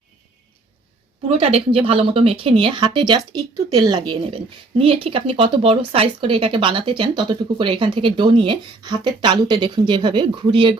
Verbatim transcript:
পুরোটা দেখুন যে ভালো মতো মেখে নিয়ে হাতে জাস্ট একটু তেল লাগিয়ে নেবেন। নিয়ে ঠিক আপনি কত বড় সাইজ করে এটাকে বানাতে চান ততটুকু করে এখান থেকে ডো নিয়ে হাতের তালুতে দেখুন যেভাবে ঘুরিয়ে